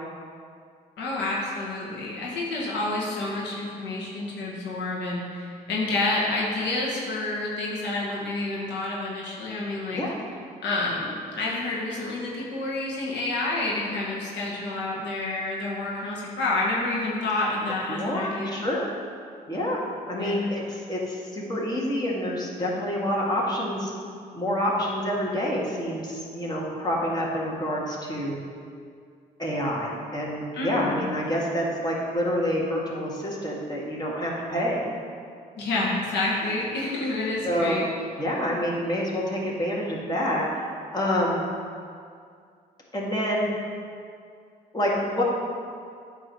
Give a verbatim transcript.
Oh, absolutely. I think there's always so much information to absorb and and get ideas for things that I wouldn't have even thought of initially. I mean, like, Yeah. um, I've heard recently that people were using A I to kind of schedule out their their work, and I was like, wow, I never even thought of that as an Yeah, idea. sure. Yeah. I mean, Yeah. it's it's super easy and there's definitely a lot of options. More options every day it seems, you know, cropping up in regards to A I. And yeah, I Mhm. mean, I guess that's like literally a virtual assistant that you don't have to pay. Yeah, exactly. It is So, great. yeah, I mean, you may as well take advantage of that. Um, and then like what